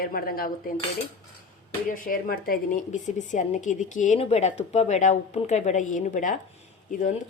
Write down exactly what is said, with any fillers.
Share ಮಾಡ್ದಂಗೆ ಆಗುತ್ತೆ ಅಂತೇಳಿ ವಿಡಿಯೋ ಶೇರ್ ಮಾಡ್ತಾ ಇದ್ದೀನಿ. ಬಿಸಿ ಬಿಸಿ ಅನ್ನಕ್ಕೆ ಇದಕ್ಕೆ ಏನು ಬೇಡ, ತುಪ್ಪ ಬೇಡ, ಉಪ್ಪಿನಕಾಯಿ ಬೇಡ, ಏನು ಬೇಡ. ಇದೊಂದು